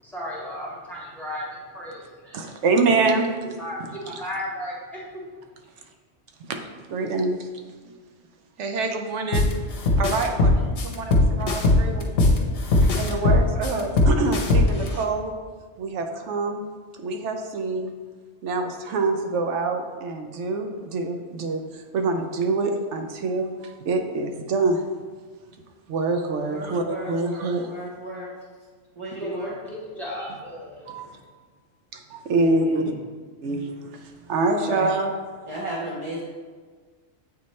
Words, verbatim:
Sorry, y'all. I'm trying to drive and pray. Amen. Sorry, get my mind right. Greetings. Hey, hey, good morning. All right. Good morning, Mister Ross. In the words of Stephen Nicole, we have come, we have seen. Now it's time to go out and do, do, do. We're going to do it until it is done. Work, work, work, work, work, work, work. When you work, get the job. All right, y'all. Y'all have an amazing